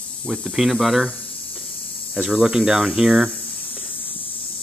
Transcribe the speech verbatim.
with the peanut butter. As we're looking down here,